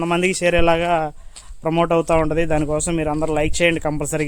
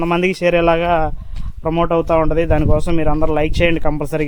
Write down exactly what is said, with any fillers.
మందికి షేర్ అయ్యేలాగా ప్రమోట్ అవుతూ ఉంటుంది. దానికోసం మీరు అందరూ లైక్ చేయండి కంపల్సరీ.